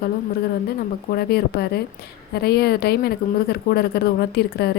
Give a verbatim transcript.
முருகர் வந்து நம்ம கூடவே இருப்பார். நிறைய டைம் எனக்கு முருகர் கூட இருக்கிறத உணர்த்தி இருக்கிறாரு.